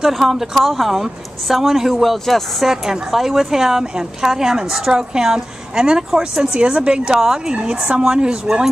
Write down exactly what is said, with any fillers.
At home to call home someone who will just sit and play with him and pet him and stroke him. And then, of course, since he is a big dog, he needs someone who's willing